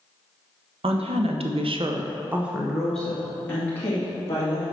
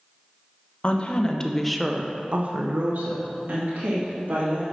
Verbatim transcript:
Aunt Hannah, to be sure, offered Rosa and cake by the